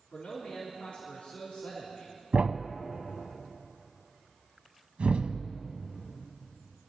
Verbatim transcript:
for no man prospers so suddenly.